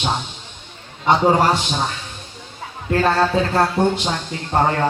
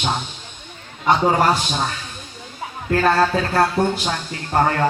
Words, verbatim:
atur pasrah pinangaten kakung saking para